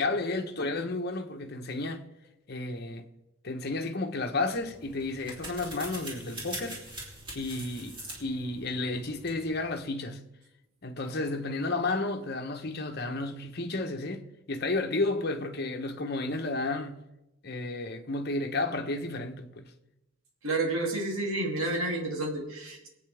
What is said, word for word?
El tutorial es muy bueno porque te enseña, eh, te enseña así como que las bases y te dice, estas son las manos del, del póker y, y el, el chiste es llegar a las fichas. Entonces, dependiendo de la mano, te dan más fichas o te dan menos fichas y así. Y está divertido, pues, porque los comodines le dan, eh, como te diré, cada partida es diferente, pues. Claro, claro, sí, sí, sí, sí, mira, mira, qué interesante.